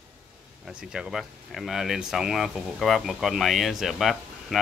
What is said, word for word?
À, xin chào các bác, em lên sóng phục vụ các bác một con máy rửa bát